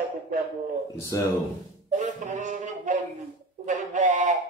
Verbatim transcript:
So